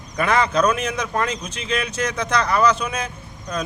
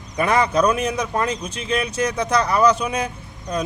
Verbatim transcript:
ઘણા ઘરોની અંદર પાણી ઘૂસી ગયેલ છે તથા આવાસોને